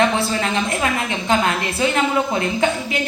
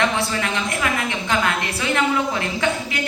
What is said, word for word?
Moswe nangam eba nange mukama ande so ina mulokole